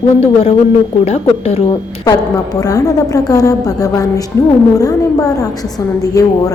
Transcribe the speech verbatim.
ಒಂದು ವರವನ್ನು ಕೂಡ ಕೊಟ್ಟರು. ಪದ್ಮ ಪುರಾಣದ ಪ್ರಕಾರ ಭಗವಾನ್ ವಿಷ್ಣು ಮುರಾನ್ ಎಂಬ ರಾಕ್ಷಸನೊಂದಿಗೆ ಹೋರಾಟ